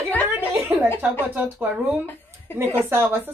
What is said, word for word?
kirudi na chapa tot kwa room niko sawa.